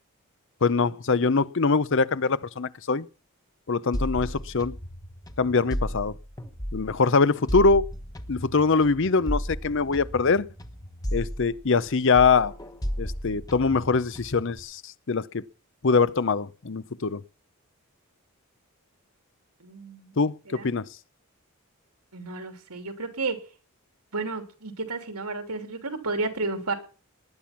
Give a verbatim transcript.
Pues no, o sea, yo no, no me gustaría cambiar la persona que soy, por lo tanto no es opción cambiar mi pasado. Mejor saber el futuro, el futuro no lo he vivido, no sé qué me voy a perder, este, y así ya este, tomo mejores decisiones de las que pude haber tomado en un futuro. ¿Tú qué Mira, opinas? no lo sé. Yo creo que, bueno, ¿y qué tal si no, verdad? Te iba a decir, yo creo que podría triunfar.